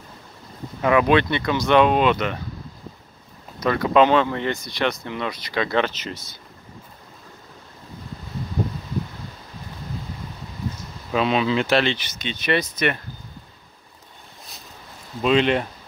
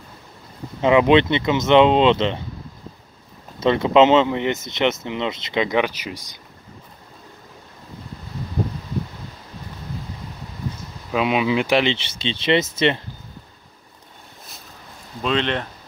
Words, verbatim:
работникам завода. Только, по-моему, я сейчас немножечко огорчусь. По-моему, металлические части были